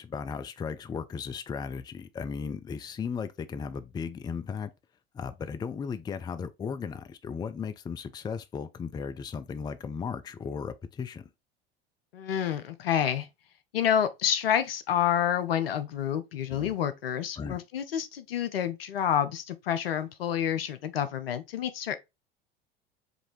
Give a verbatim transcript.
about how strikes work as a strategy. I mean, they seem like they can have a big impact, uh, but I don't really get how they're organized or what makes them successful compared to something like a march or a petition. Mm, okay. You know, strikes are when a group, usually workers, Right. refuses to do their jobs to pressure employers or the government to meet certain